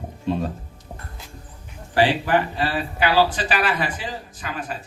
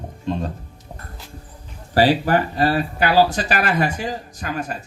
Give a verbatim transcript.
Monggo. Baik Pak, e, kalau secara hasil sama saja.